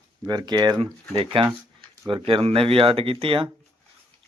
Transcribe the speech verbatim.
ਗੁਰਕਿਰਨ ਦੇਖਾਂ ਗੁਰਕਿਰਨ ਨੇ ਵੀ ਆਰਟ ਕੀਤੀ ਆ